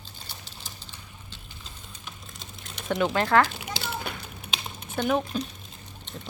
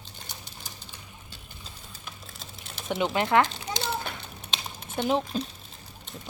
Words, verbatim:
สนุกไหมคะสนุกสนุก